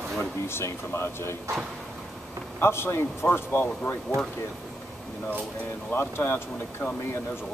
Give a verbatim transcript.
What have you seen from I J? I've seen, first of all, a great work ethic, you know, and a lot of times when they come in, there's a